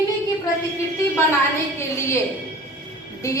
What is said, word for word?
की प्रतिकृति बनाने के लिए